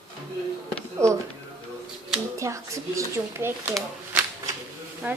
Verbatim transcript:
어, 밑에 학습지 좀 뺄게요. 아,